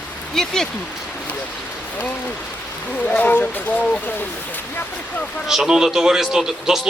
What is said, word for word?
І ти тут. Шановне товариство, до слова.